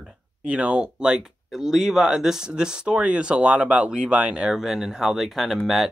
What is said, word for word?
You know, like, Levi, this, this story is a lot about Levi and Erwin and how they kind of met